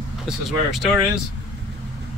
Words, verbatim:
This is where our store is.